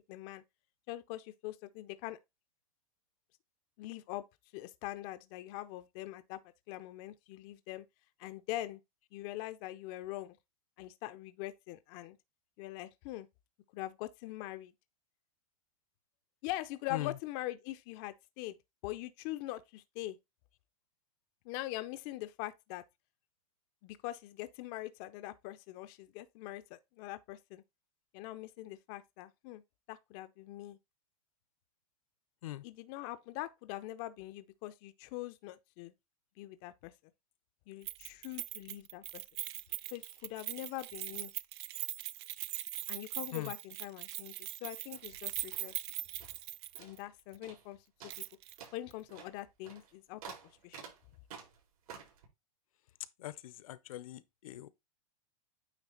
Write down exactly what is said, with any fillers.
the man just because you feel certain they can't live up to a standard that you have of them at that particular moment. You leave them, and then you realize that you were wrong, and you start regretting, and you're like, hmm, we could have gotten married. Yes, you could have Mm. gotten married if you had stayed, but you choose not to stay. Now you're missing the fact that because he's getting married to another person or she's getting married to another person, you're now missing the fact that hmm, that could have been me. Mm. It did not happen. That could have never been you because you chose not to be with that person. You choose to leave that person. So it could have never been you. And you can't go Mm. back in time and change it. So I think it's just regret in that sense when it comes to two people. When it comes to other things, it's out of frustration. That is actually a